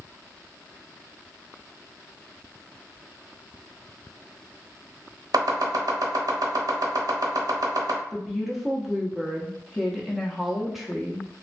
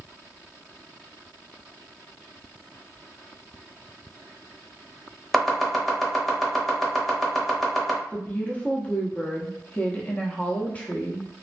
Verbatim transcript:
The beautiful bluebird hid in a hollow tree